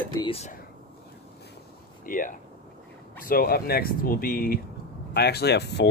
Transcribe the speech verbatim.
these. Yeah. So up next will be, I actually have four